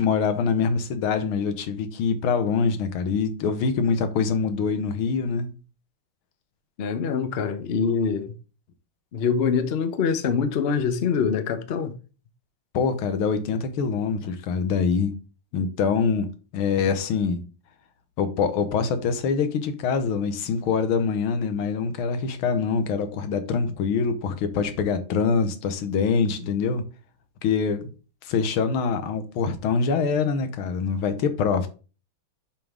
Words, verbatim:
Morava na mesma cidade, mas eu tive que ir pra longe, né, cara? E eu vi que muita coisa mudou aí no Rio, né? É mesmo, cara. E Rio Bonito eu não conheço, é muito longe assim do, da capital? Pô, cara, dá oitenta quilômetros, cara, daí. Então, é assim, eu, po- eu posso até sair daqui de casa umas cinco horas da manhã, né? Mas eu não quero arriscar, não. Eu quero acordar tranquilo, porque pode pegar trânsito, acidente, entendeu? Porque fechando a- a- o portão já era, né, cara? Não vai ter prova.